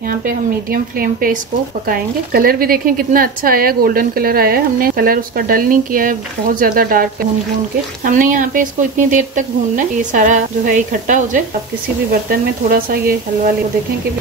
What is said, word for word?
यहाँ पे हम मीडियम फ्लेम पे इसको पकाएंगे। कलर भी देखें कितना अच्छा आया है, गोल्डन कलर आया है। हमने कलर उसका डल नहीं किया है, बहुत ज्यादा डार्क भून भून के। हमने यहाँ पे इसको इतनी देर तक भूनना है ये सारा जो है इकट्ठा हो जाए। अब किसी भी बर्तन में थोड़ा सा ये हलवा ले, देखें कि